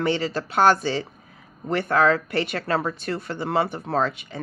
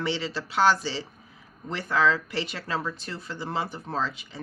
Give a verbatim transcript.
made a deposit with our paycheck number two for the month of March, and